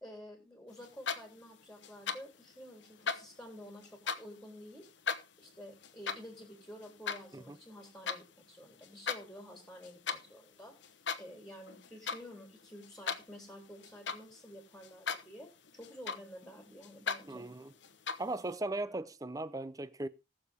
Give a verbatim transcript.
e, uzak olsaydı ne yapacaklardı düşünüyorum. Çünkü sistem de ona çok uygun değil. İşte e, ilacı bitiyor, rapor yazdırmak için hastaneye gitmek zorunda. Bir şey oluyor, hastaneye gitmek zorunda. E, yani düşünüyorum iki üç saatlik mesafe olsaydı nasıl yaparlardı diye. Çok zorlanırlardı yani bence. Hı-hı. Ama sosyal hayat açısından bence köy